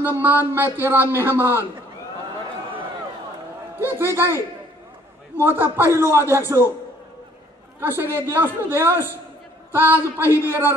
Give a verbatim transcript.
न मान मैं तेरा मेहमान त्यति गई म त पहिलो अध्यक्ष हो कसैले दियोस् न दियोस् ताज पहिरिएर